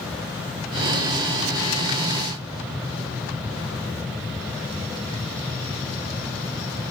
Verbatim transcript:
(no speech)